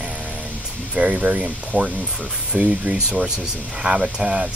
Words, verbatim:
and very, very important for food resources and habitats.